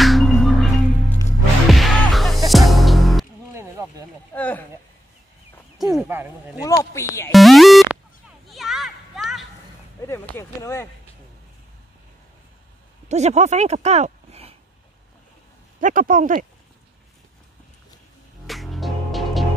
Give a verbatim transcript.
เล่นในรอบเดือนเลยเออจริงบ้าเลยมึงเคยเล่นกูรอบปีใหญ่ยายาเฮ้ยเดี๋ยวมันเก่งขึ้นนะเว้ยโดยเฉพาะแฟนกับก้าวและกระปองด้วย